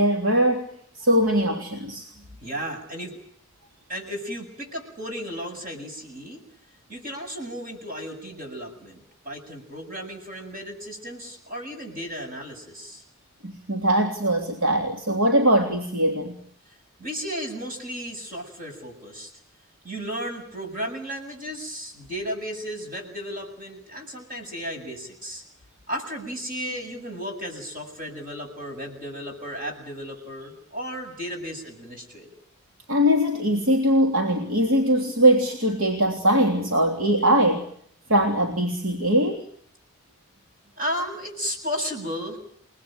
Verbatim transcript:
There were so many options. Yeah, and if and if you pick up coding alongside E C E, you can also move into IoT development, Python programming for embedded systems, or even data analysis. That's versatile. So, what about B C A then? B C A is mostly software focused. You learn programming languages, databases, web development, and sometimes A I basics. After B C A, you can work as a software developer, web developer, app developer, or database administrator. And is it easy to, I mean, easy to switch to data science or A I from a B C A? Um, it's possible.